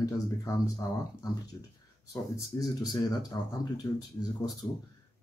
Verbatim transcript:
becomes our amplitude. So it's easy to say that our amplitude is equals to